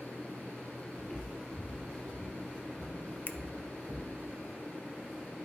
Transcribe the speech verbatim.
(no speech)